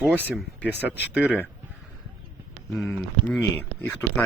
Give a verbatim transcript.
восемь, пятьдесят четыре. Ні, їх тут навіть